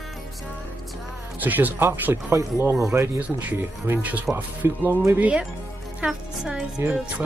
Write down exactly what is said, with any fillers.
So she's actually quite long already, isn't she? I mean, she's what, a foot long maybe? Yep, half the size. Yeah,